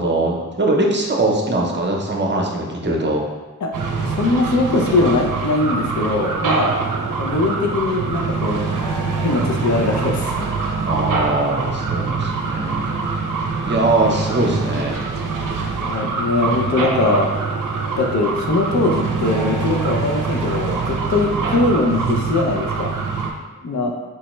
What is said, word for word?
と、やっぱ歴史とかお好きなんですか？その話今聞いてると。いや、そんなすごく好きではない、ないんですけど、まあ、部分的になんかこう、変な知識があるだけです。ああ、そうなんですね。いやー、すごいですね。いや、本当なんか、だってその当時って、僕が分かんないけど、絶対来るのに必死じゃないですか。な